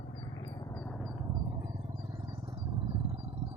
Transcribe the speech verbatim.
(no speech)